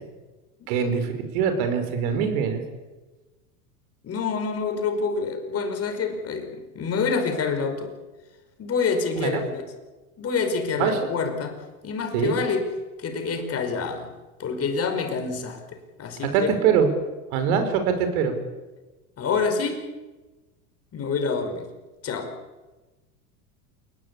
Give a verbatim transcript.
que en definitiva también serían mis bienes. No, no, no te lo puedo creer. Bueno, ¿sabes qué? Eh, Me voy a ir a fijar el auto. Voy a chequear Bueno, el precio. Voy a chequear la vaya, puerta. Y más te sí. vale que te quedes callado. Porque ya me cansaste. Así Acá te que, espero. Anda, yo acá te espero. ahora sí, me voy a ir a dormir. Chao.